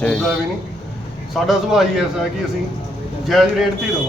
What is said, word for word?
ਹੁੰਦਾ ਵੀ ਨਹੀਂ। ਸਾਡਾ ਸੁਭਾਅ ਹੀ ਐਸਾ ਕਿ ਅਸੀਂ ਜਾਇਜ਼ ਰੇਟ ਤੇ ਹੀ ਦਵਾਂਗੇ।